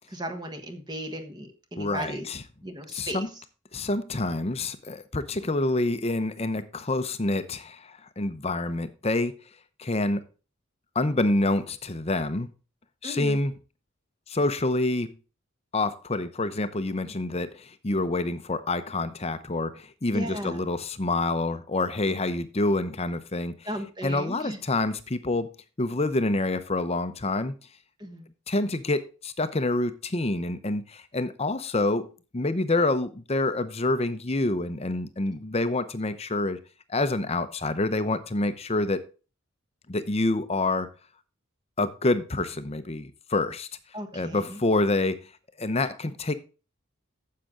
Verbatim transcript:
'cause I don't wanna invade any anybody's, Right. you know, Some space. sometimes, uh, particularly in in a close-knit environment, they can, unbeknownst to them, Mhm. seem socially off-putting. For example, you mentioned that you were waiting for eye contact or even just a Yeah. little smile or or, "Hey, how you doing?" kind of thing, and a Something. lot of times, people who've lived in an area for a long time Mhm. tend to get stuck in a routine, and and and also, maybe they're a l they're observing you, and and and they want to make sure as an outsider, they want to make sure that that you are a good person maybe first, uh, Okay. before they and that can take